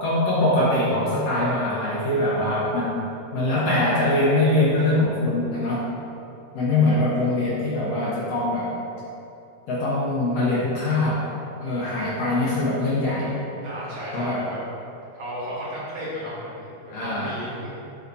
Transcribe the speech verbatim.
ก็ก็ปกติของสไตล์มหาลัยที่แบบว่ามันมันแล้วแต่จะเรียนไม่เรียนก็เรื่องของคุณนะเนาะมันไม่เหมือนแบบโรงเรียนที่แบบว่าจะต้องแบบจะต้องมาเรียนทุกคาบเออหายไปนี่คือแบบเรื่องใหญ่อ่าใช่เพราะแบบใช่เพราะว่าเขาเขาค่อนข้างเคร่งอะเนาะอืมเหมือนอ่า ต้องมีเหมือน